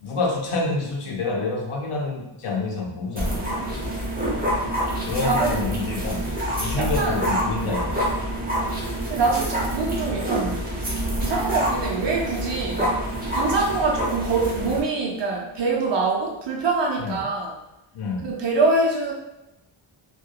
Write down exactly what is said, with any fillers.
누가 주차했는지 솔직히 내가 내려서 확인하지 않는 이상 모르지 않아. 그런 문제가 이상하게 보인다. 근데 나 솔직히 안 보는 좀 약간 이상한 것 같긴 해. 왜 굳이, 그러니까 임산부가 조금 더 몸이, 그러니까 배도 나오고 불편하니까 음. 그 배려해준